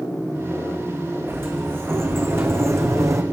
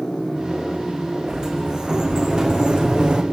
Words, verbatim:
(no speech)